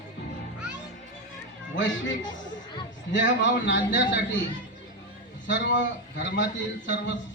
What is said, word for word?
वैश्विक स्नेहभाव नांदण्यासाठी सर्व धर्मातील सर्व